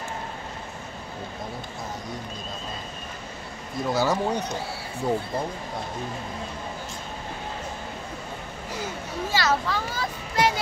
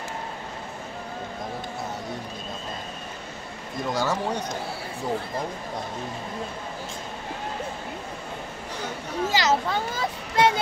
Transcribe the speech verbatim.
Nos vamos a Disney, papá. Si lo ganamos eso, nos vamos a Disney. Ya, vamos a